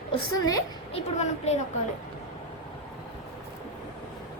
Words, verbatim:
వస్తుంది. ఇప్పుడు మనం ప్లే నొక్కాలి.